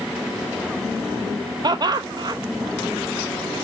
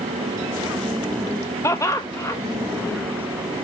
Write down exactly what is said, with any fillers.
(no speech)